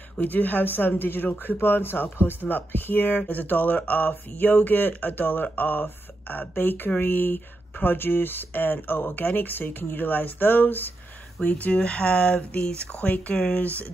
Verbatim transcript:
We do have some digital coupons, so I'll post them up here. There's a dollar off yogurt, a dollar off uh, bakery, produce, and oh, organic, so you can utilize those. We do have these Quakers